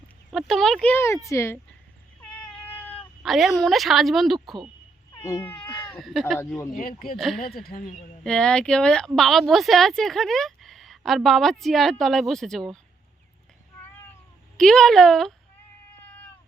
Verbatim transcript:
তোমার কি হয়েছে? আর এর মনে সারা জীবন দুঃখ। বাবা বসে আছে এখানে আর বাবার চেয়ারের তলায় বসেছে ও। কি হলো?